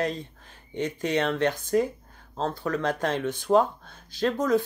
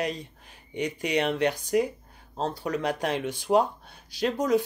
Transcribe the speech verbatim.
était inversé entre le matin et le soir. J'ai beau le